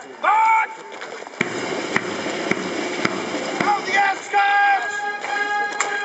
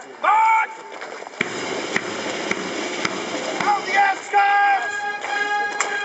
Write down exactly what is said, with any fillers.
Back! Out the Oscars!